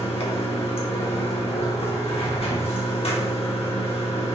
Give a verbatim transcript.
(no speech)